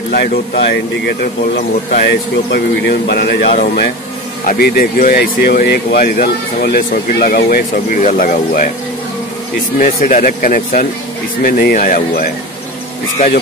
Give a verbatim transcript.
Light होता है, indicator problem होता है, इसके ऊपर भी वीडियो बनाने जा रहा हूँ मैं। अभी देखियो ऐसे एक वायर इधर समझ ले सॉकेट लगा हुआ है, एक सॉकेट इधर लगा हुआ है, इसमें से डायरेक्ट कनेक्शन इसमें नहीं आया हुआ है। इसका जो